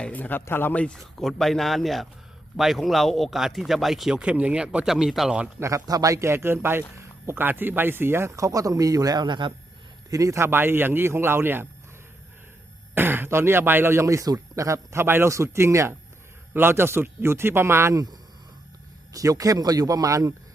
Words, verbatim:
นะครับถ้าเราไม่กดใบนานเนี่ยใบของเราโอกาสที่จะใบเขียวเข้มอย่างเงี้ยก็จะมีตลอดนะครับถ้าใบแก่เกินไปโอกาสที่ใบเสียเขาก็ต้องมีอยู่แล้วนะครับทีนี้ถ้าใบอย่างนี้ของเราเนี่ย ตอนนี้ใบเรายังไม่สุดนะครับถ้าใบเราสุดจริงเนี่ยเราจะสุดอยู่ที่ประมาณเขียวเข้มก็อยู่ประมาณ